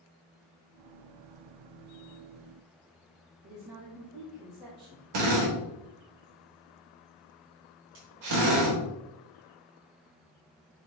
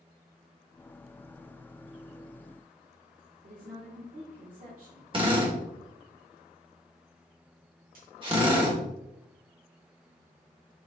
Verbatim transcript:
It is not a complete conception.